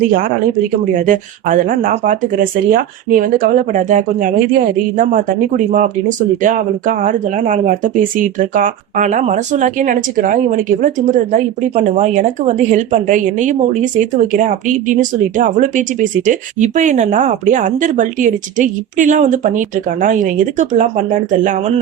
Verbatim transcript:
யாராலையும் பிரிக்க முடியாது, அதெல்லாம் நான் பாத்துக்கிறேன், சரியா? நீ வந்து கவலைப்படாத, கொஞ்சம் அமைதியா இரு, இந்தாம்மா தண்ணி குடிமா அப்படின்னு சொல்லிட்டு அவளுக்கு ஆறுதலா நாலு வார்த்தை பேசிட்டு இருக்கான். ஆனா மனசுலாக்கே நினைச்சுக்கிறான், இவனுக்கு எவ்வளவு திமிரு இருந்தா இப்படி பண்ணுவான், எனக்கு வந்து ஹெல்ப் பண்ற, என்னையும் மௌலியும் சேர்த்து வைக்கிறேன் அப்படி இப்படின்னு சொல்லிட்டு அவ்வளவு பேச்சு பேசிட்டு இப்ப என்னன்னா அப்படியே அந்த பல்ட்டி அடிச்சுட்டு இப்படி எல்லாம் வந்து பண்ணிட்டு இருக்கானா, இவன் எதுக்கு அப்படிலாம் பண்ணான்னு தெரியல. அவன்